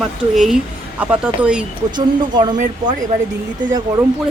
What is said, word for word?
মাত্র এই আপাতত এই প্রচণ্ড গরমের পর এবারে দিল্লিতে যা গরম পড়ে